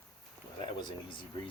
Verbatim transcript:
Well, that was an easy breeze.